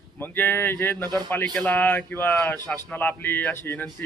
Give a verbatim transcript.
म्हणजे जे नगरपालिकेला किंवा शासनाला आपली अशी विनंती